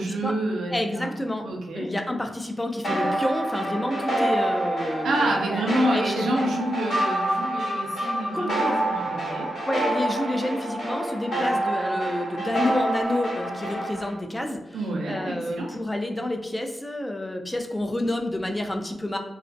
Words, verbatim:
jeu, heu, et cetera? Exactement. OK. Il y a un participant qui fait le pion, enfin vraiment tout est, Ah, heu, avec vraiment, heu, les gens jouent, heu, jouent les scènes, heu, Complètement. physiquement. OK. Ouais, ils jouent les gènes physiquement, se déplacent de, heu, de d'anneau en anneau, heu, qui représentent des cases, Ouais, heu, excellent. pour aller dans les pièces, heu, pièces qu'on renomme de manière un petit peu